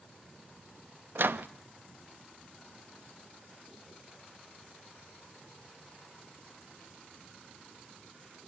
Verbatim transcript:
(no speech)